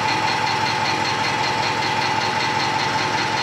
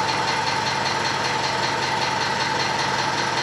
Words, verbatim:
(no speech)